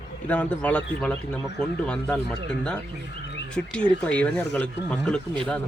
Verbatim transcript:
இதை வந்து வளர்த்தி வளர்த்தி நம்ம கொண்டு வந்தால் மட்டும்தான் சுற்றி இருக்கிற இளைஞர்களுக்கும் மக்களுக்கும் ஏதாவது